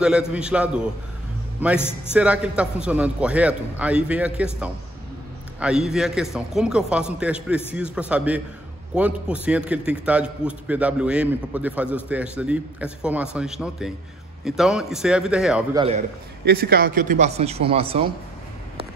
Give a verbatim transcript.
do eletroventilador. Mas será que ele está funcionando correto? Aí vem a questão. Aí vem a questão. Como que eu faço um teste preciso para saber quanto por cento que ele tem que estar de pulso de P W M para poder fazer os testes ali? Essa informação a gente não tem. Então, isso aí é a vida real, viu, galera? Esse carro aqui eu tenho bastante informação.